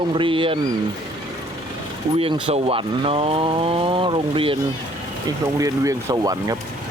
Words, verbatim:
โรงเรียนเวียงสวรรค์เนาะโรงเรียนโรงเรียนเวียงสวรรค์ครับ